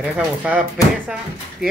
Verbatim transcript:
Esa bozada pesa.